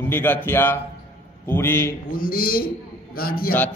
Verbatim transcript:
बूंदी गाठिया, पूरी बूंदी गाठिया।